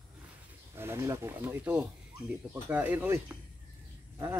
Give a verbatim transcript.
Alam nila kung ano ito. Hindi ito pagkain, oy. Ah.